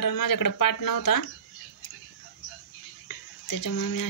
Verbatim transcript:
माझ्याकडे पाट नव्हता त्याच्यामुळे मी